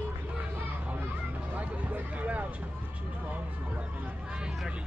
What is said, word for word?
I got to go out.